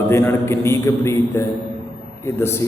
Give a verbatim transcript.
ਦੇ ਨਾਲ ਕਿੰਨੀ ਕੁ ਪ੍ਰੀਤ ਹੈ ਇਹ ਦੱਸੀ